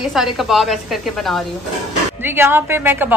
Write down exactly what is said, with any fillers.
ये सारे कबाब ऐसे करके बना रही हूँ जी। यहाँ पे मैं कबाब